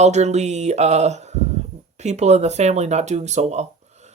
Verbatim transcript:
elderly uh, people in the family not doing so well.